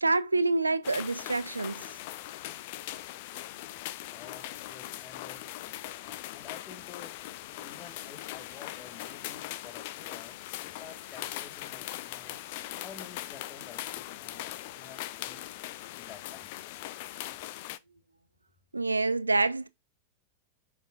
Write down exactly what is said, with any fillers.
start feeling like a distraction. Uh, yes, and uh, and I think uh, even if I watch a movie for a few hours, it starts calculating my, uh, how many seconds I should uh, have spent in that time. Yes, that's